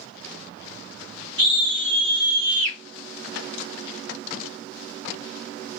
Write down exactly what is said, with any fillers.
(no speech)